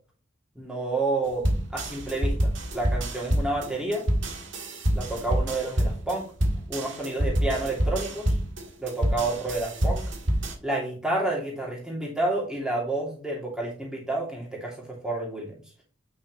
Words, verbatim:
no a simple vista. La canción es una batería, la toca uno de los de Daft Punk, unos sonidos de piano electrónicos, lo toca otro de Daft Punk, la guitarra del guitarrista invitado y la voz del vocalista invitado, que en este caso fue Pharrell Williams.